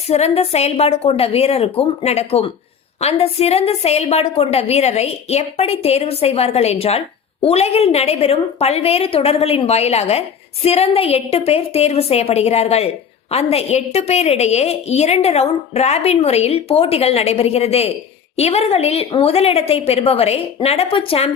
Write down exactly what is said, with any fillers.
சிறந்த செயல்பாடு கொண்ட வீரருக்கும் நடக்கும். அந்த சிறந்த செயல்பாடு கொண்ட வீரரை எப்படி தேர்வு செய்வார்கள் என்றால், உலகில் நடைபெறும் பல்வேறு தொடர்களின் வாயிலாக சிறந்த எட்டு பேர் தேர்வு செய்யப்படுகிறார்கள். அந்த எட்டு பேர் இடையே இரண்டு ரவுண்ட் ராபின் முறையில் போட்டிகள் நடைபெறுகிறது. இவர்களில் முதலிடத்தை பெறுபவரே நடப்பு சாம்பியன்